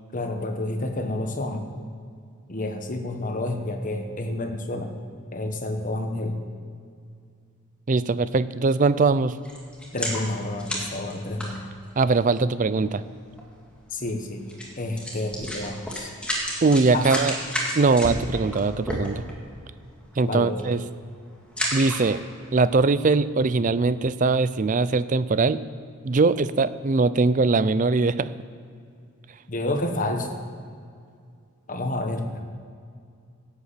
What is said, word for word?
Claro, pero tú dijiste que no lo son. Y es así, pues no lo es, ya que es en Venezuela, es el Salto Ángel. Listo, perfecto. Entonces, ¿cuánto vamos? Tres uno, bro, a tu favor, tres uno. Ah, pero falta tu pregunta. Sí, sí, este, aquí te vamos. Uy, acá. Af- No, va tu pregunta, va tu pregunta. vale, vale. Entonces, dice, ¿la Torre Eiffel originalmente estaba destinada a ser temporal? Yo esta no tengo la menor idea. Yo digo que es falso. Vamos a ver.